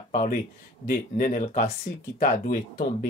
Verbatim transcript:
parler de Nenel Kassi qui t'a dû tomber